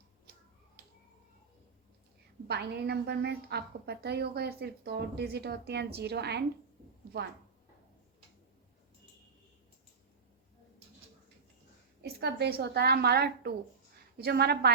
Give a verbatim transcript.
Binary number में आपको पता ही होगा सिर्फ दो डिजिट होती हैं, जीरो एंड वन। इसका बेस होता है हमारा टू। जो हमारा